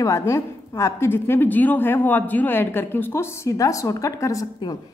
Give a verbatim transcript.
बाद में आपके जितने भी जीरो है वो आप जीरो ऐड करके उसको सीधा शॉर्टकट कर सकते हो।